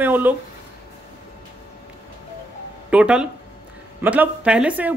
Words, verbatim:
वो लोग टोटल मतलब पहले से